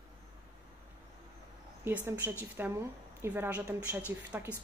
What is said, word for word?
Jestem przeciw temu i wyrażę ten przeciw w taki sposób,